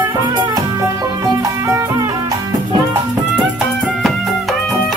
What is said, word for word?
(no speech)